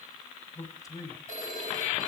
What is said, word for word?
Book three.